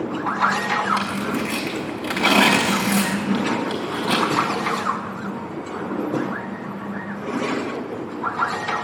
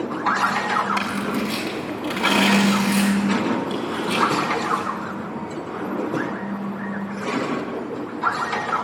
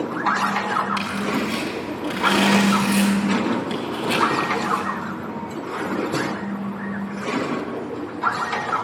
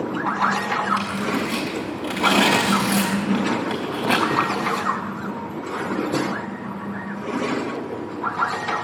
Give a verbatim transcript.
(no speech)